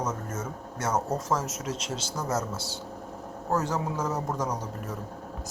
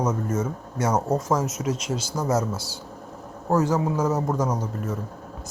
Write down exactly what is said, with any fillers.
alabiliyorum. Yani offline süre içerisinde vermez. O yüzden bunları ben buradan alabiliyorum.